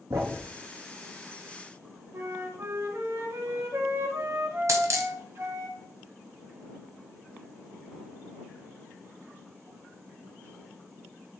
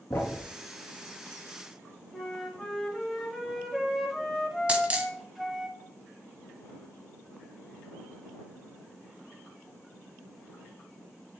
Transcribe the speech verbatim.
(no speech)